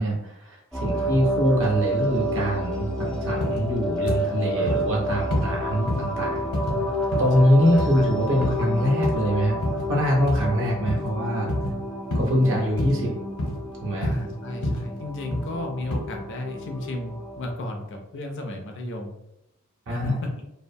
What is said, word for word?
เนี่ยสิ่งที่คู่กันเลยก็คือการสังสรรค์อยู่ริมทะเลหรือว่าตามน้ำต่างๆตรงนี้นี่คือถือว่าเป็นครั้งแรกเลยไหมก็น่าต้องครั้งแรกไหมเพราะว่าก็เพิ่งจะอายุยี่สิบถูกไหมใช่ใช่จริงๆก็มีโอกาสได้ชิมๆมาก่อนกับเพื่อนสมัยมัธยมอ่า